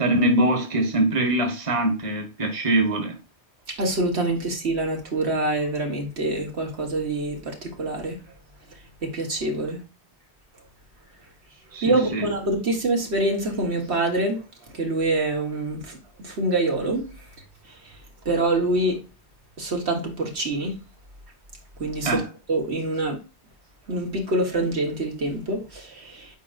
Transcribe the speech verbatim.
Stare nei boschi è sempre rilassante, piacevole. Assolutamente sì, la natura è veramente qualcosa di particolare e piacevole. Io Sì, ho avuto una sì. bruttissima esperienza con mio padre, che lui è un f- fungaiolo, però lui soltanto porcini, quindi Eh, soltanto in una- in un piccolo frangente di tempo.